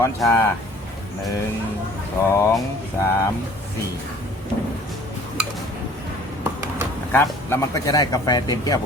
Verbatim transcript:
ช้อนชาหนึ่งสองสามสี่นะครับแล้วมันก็จะได้กาแฟเต็มแก้ว